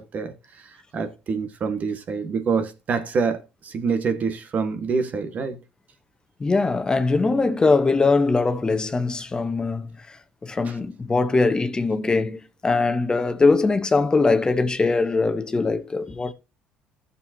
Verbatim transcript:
the uh, things from this side because that's a signature dish from their side, right? Yeah, and you know, like uh, we learn a lot of lessons from uh, from what we are eating. Okay, and uh, there was an example like I can share uh, with you, like uh, what